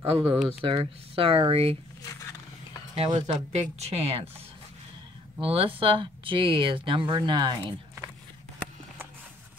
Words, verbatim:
a loser. Sorry. That was a big chance. Melissa G is number nine.